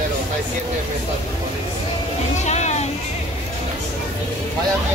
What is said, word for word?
Pero hay cien meses.